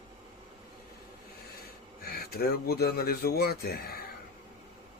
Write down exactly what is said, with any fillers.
Треба буде аналізувати.